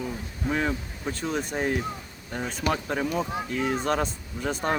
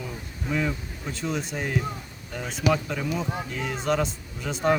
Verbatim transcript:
Ми почули цей смак перемог і зараз вже ставимо